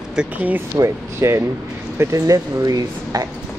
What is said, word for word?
the key switch in for deliveries at